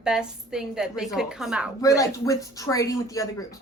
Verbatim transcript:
best thing that Results. They could come out We're with. Like with trading with the other groups.